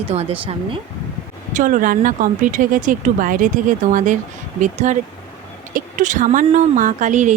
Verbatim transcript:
তোমাদের সামনে। চলো রান্না কমপ্লিট হয়ে গেছে, একটু বাইরে থেকে তোমাদের বেথুয়ার একটু সামান্য মা কালীর